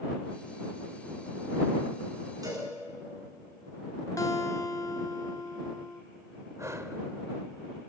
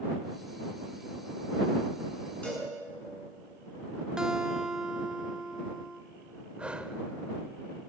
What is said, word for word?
(no speech)